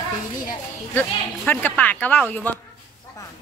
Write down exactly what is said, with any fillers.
ปีนี้แหละเพิ่นกระปากกระเว้าอยู่บ่